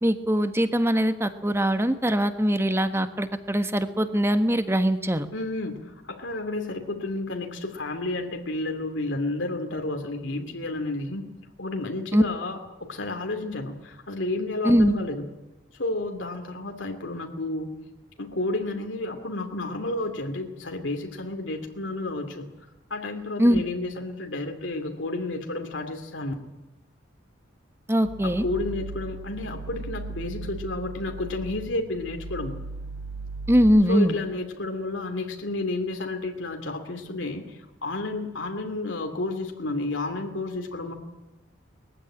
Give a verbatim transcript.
మీకు జీతం అనేది తక్కువ రావడం, తర్వాత మీరు ఇలాగ అక్కడికక్కడికి సరిపోతుంది అని మీరు గ్రహించారు. హ్మ్. అక్కడికక్కడే సరిపోతుంది. ఇంకా నెక్స్ట్ ఫ్యామిలీ అంటే పిల్లలు వీళ్ళందరూ ఉంటారు. అసలు ఏం చేయాలనేది ఒకటి హ్మ్. మంచిగా ఒకసారి ఆలోచించాను. అసలు ఏం చేయాలో హ్మ్. అర్థం కాలేదు. సో, దాని తర్వాత ఇప్పుడు నాకు కోడింగ్ అనేది అప్పుడు నాకు నార్మల్‌గా వచ్చాయి. అంటే సరే బేసిక్స్ అనేది నేర్చుకున్నాను కావచ్చు. ఆ టైం తర్వాత హ్మ్. నేనేం చేశానంటే డైరెక్ట్ ఇక కోడింగ్ నేర్చుకోవడం స్టార్ట్ చేసేసాను. ఆ ఓకే. కోడింగ్ నేర్చుకోవడం అంటే అప్పటికి నాకు బేసిక్స్ వచ్చు కాబట్టి నాకు కొంచెం ఈజీ అయిపోయింది నేర్చుకోవడం. హ్మ్. హ్మ్. సో, హ్మ్. ఇట్లా నేర్చుకోవడం వల్ల నెక్స్ట్ నేనేం చేశానంటే, ఇట్లా జాబ్ చేస్తూనే ఆన్‌లైన్ ఆన్‌లైన్ ఆహ్, కోర్స్ తీసుకున్నాను. ఈ ఆన్‌లైన్ కోర్స్ తీసుకోవడం వల్ల